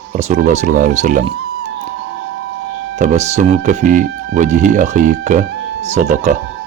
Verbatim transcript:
റസൂലുള്ളാഹി സ്വല്ലല്ലാഹു അലൈഹി വസല്ലം തബസ്സുമുക ഫീ വജ്ഹി അഖീക സദഖ